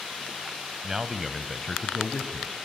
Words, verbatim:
Now the young inventor could go with him.